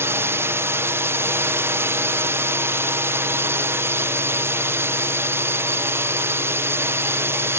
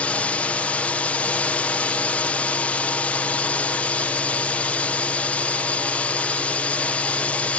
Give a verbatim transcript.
(no speech)